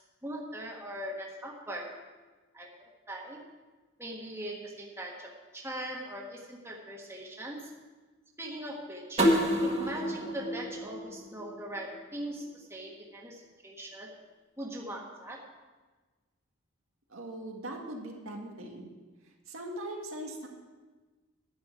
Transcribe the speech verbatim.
smoother or less awkward. I can try. Maybe just a touch of charm or easy conversations. Speaking of which, imagine could let you always know the right things to say in any situation. Would you want that? Oh, that would be tempting. Sometimes I